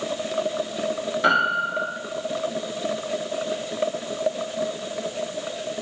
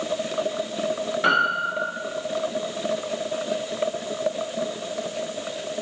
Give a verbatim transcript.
(no speech)